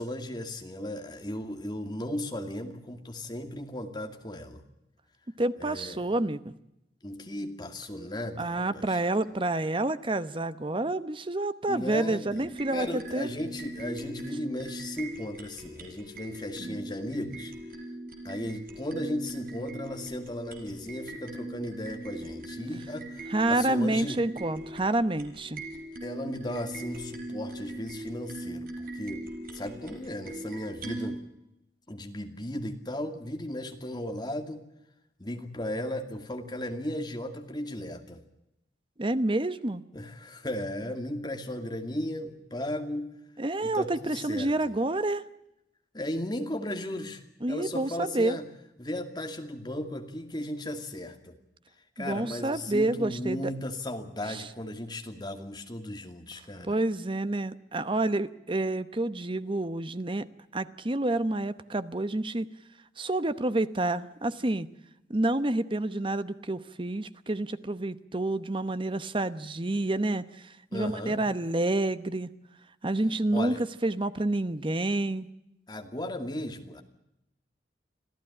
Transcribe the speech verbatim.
Solange é assim, ela, eu, eu não só lembro, como estou sempre em contato com ela. O tempo passou, amiga. Em que passou nada, Ah, pra rapaz. ela, para ela casar agora, a bicha já tá velha, já Nada. nem filha vai Cara, ter a ter. gente, a gente vira e mexe se encontra assim. A gente vem em festinha de amigos. Aí quando a gente se encontra, ela senta lá na mesinha, fica trocando ideia com a gente. E a, a Raramente eu Solange, encontro, raramente. ela me dá assim um suporte, às vezes financeiro, porque sabe como é, né? Essa minha vida de bebida e tal, vira e mexe, eu tô enrolado, ligo pra ela, eu falo que ela é minha agiota predileta. É mesmo? É, me empresta uma graninha, pago É, e ela tá tá tudo emprestando dinheiro certo. agora, é? É, e nem cobra juros. Ela Ih, só bom fala assim: saber. ah, vê a taxa do banco aqui que a gente acerta. Cara, Bom mas eu saber, sinto gostei da. muita saudade quando a gente estudávamos todos juntos, cara. Pois é, né? Ah, olha, é, o que eu digo hoje, né? Aquilo era uma época boa, a gente soube aproveitar. Assim, não me arrependo de nada do que eu fiz, porque a gente aproveitou de uma maneira sadia, né? De uma maneira Aham. alegre. A gente nunca Olha, se fez mal para ninguém. agora mesmo,